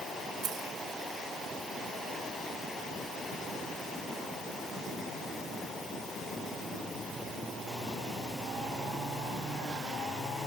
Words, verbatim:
(no speech)